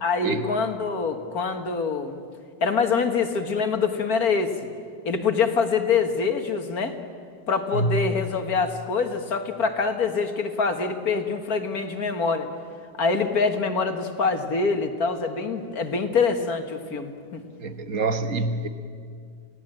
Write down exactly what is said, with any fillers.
Aí E- quando, quando era mais ou menos isso, o dilema do filme era esse. Ele podia fazer desejos, né, para poder Uhum. resolver as coisas, só que para cada desejo que ele fazia, ele perdia um fragmento de memória. Aí ele perde memória dos pais dele e tal. É bem, é bem interessante o filme. Nossa, e